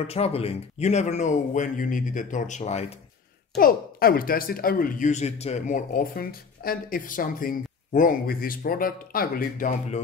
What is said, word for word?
traveling. You never know when you needed a torchlight. Well, I will test it, I will use it uh, more often, and if something wrong with this product, I will leave down below